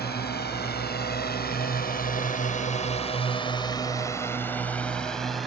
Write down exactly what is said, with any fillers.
(no speech)